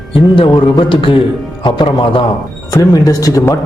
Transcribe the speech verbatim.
இந்த ஒரு விபத்துக்கு அப்புறமா தான் ஃபிலிம் இண்டஸ்ட்ரிக்கு மட்டும்